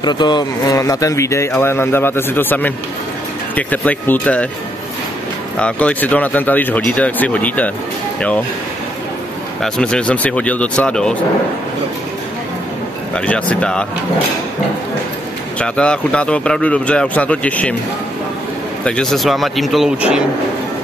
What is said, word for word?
Proto na ten výdej, ale nadáváte si to sami v těch teplých pultech. A kolik si to na ten talíř hodíte, tak si hodíte, jo. Já si myslím, že jsem si hodil docela dost. Takže asi tak. Přátelé, chutná to opravdu dobře, já už se na to těším. Takže se s váma tímto loučím.